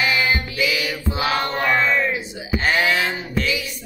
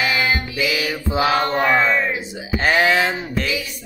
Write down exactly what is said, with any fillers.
and the flowers and the